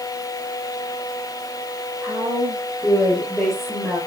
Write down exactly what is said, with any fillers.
How good they smell.